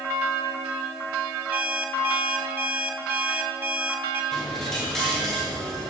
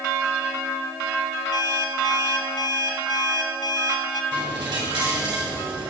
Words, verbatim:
(no speech)